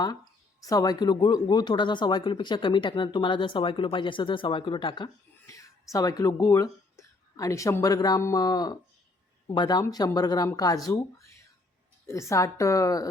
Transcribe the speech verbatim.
सव्वा किलो गूळ गूळ थोडासा सव्वा किलोपेक्षा कमी टाकणार. तुम्हाला जर सव्वा किलो पाहिजे असेल तर सव्वा किलो टाका. सव्वा किलो गूळ आणि शंभर ग्राम बदाम, शंभर ग्राम काजू, साठ